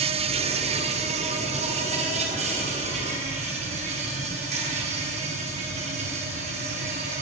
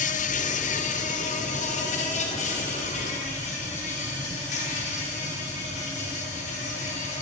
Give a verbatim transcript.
(no speech)